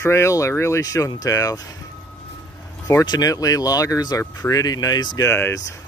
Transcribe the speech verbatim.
Trail I really shouldn't have. Fortunately, loggers are pretty nice guys.